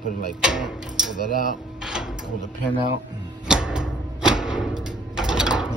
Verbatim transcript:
Put it like that, pull that out, pull the pin out.